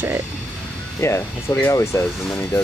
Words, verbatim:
It. Yeah, that's what he always says, and then he does.